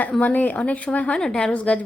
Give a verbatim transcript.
মানে অনেক সময় হয় না ঢ্যাঁড়স গাছ